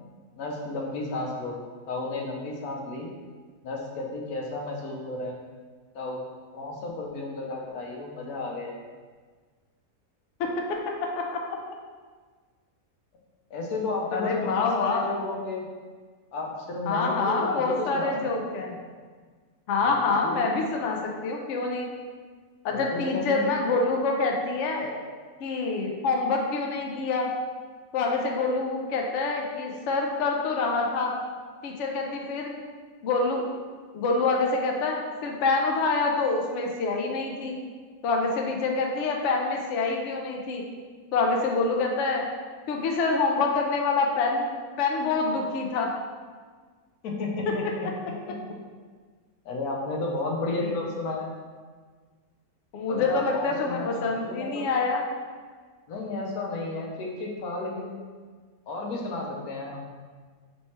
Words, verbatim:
Nurse लंबी सांस लो। ताऊ ने लंबी सांस ली। नर्स कहती कैसा महसूस हो रहा है? ताऊ कौन सा परफ्यूम लगा कर आई हो, मजा आ गया। ऐसे तो आपके पास अरे वाह बहुत सारे वाह। जोक होंगे, आप सिर्फ हाँ मेरे लिए हाँ, बहुत मुझे सुना सारे सकते जोक हैं। हैं। हाँ हाँ हाँ, मैं भी सुना सकती हूँ, क्यों नहीं। और तो जब कुछ ऐसी। टीचर ना गोलू को कहती है कि होमवर्क क्यों नहीं किया, तो आगे से गोलू कहता है कि सर कर तो रहा था। टीचर कहती फिर? गोलू गोलू आगे से कहता है फिर पेन उठाया तो उसमें स्याही नहीं थी। तो आगे से टीचर कहती है पेन में स्याही क्यों नहीं थी? तो आगे से गोलू कहता है क्योंकि सर होमवर्क करने वाला पेन पेन बहुत दुखी था। अरे आपने तो बहुत बढ़िया जोक सुनाया। मुझे अगर तो आप लगता और है तुम्हें सुनना पसंद चाहते ही हैं नहीं तो। आया। नहीं ऐसा नहीं है, ठीक ठीक था, लेकिन और भी सुना सकते हैं हम।